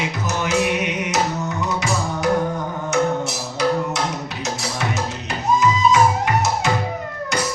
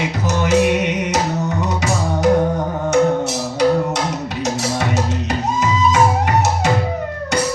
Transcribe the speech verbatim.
(no speech)